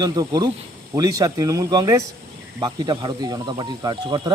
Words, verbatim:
পর্যন্ত করুক পুলিশ আর তৃণমূল কংগ্রেস, বাকিটা ভারতীয় জনতা পার্টির কার্যকর্তারা।